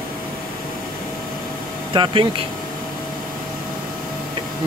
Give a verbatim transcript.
tapping